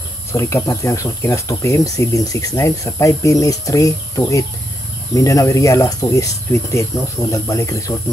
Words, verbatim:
So recap natin ang result kinas two P M seven sixty-nine, sa five P M is three twenty-eight, Mindanao area last two is twenty-eight, no? So nagbalik result